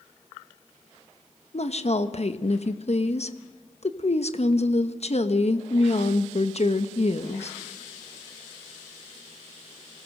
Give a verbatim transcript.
My shawl painting, if you please. The breeze comes a little chilly from yon verdure hills.